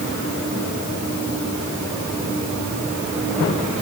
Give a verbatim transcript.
(no speech)